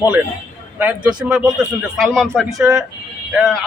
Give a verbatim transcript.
বলেন নায়ক জসিম ভাই বলতেছেন যে সালমান শাহ বিষয়ে